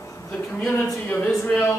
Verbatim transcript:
the community of Israel